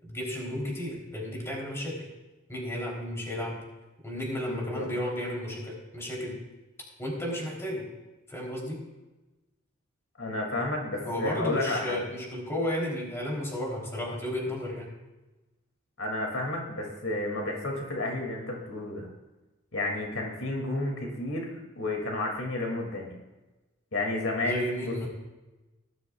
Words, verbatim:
بتجيبش نجوم كتير، لان دي بتعمل مشاكل. مين هيلعب مين مش هيلعب، والنجم لما كمان بيقعد يعمل مشاكل مشاكل وانت مش محتاجه. فاهم قصدي؟ انا فاهمك بس هو برضه هقول لك مش على- مش بالقوه يعني اللي الاعلام مصورها بصراحه، دي وجهه نظري يعني. انا فاهمك بس ما بيحصلش في الاهلي اللي انت بتقوله ده. يعني كان في نجوم كتير وكانوا عارفين يلموا الدنيا. يعني زي زمان مين بص، مثلا؟